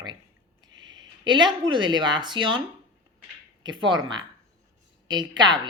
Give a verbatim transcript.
El ángulo de elevación que forma el cable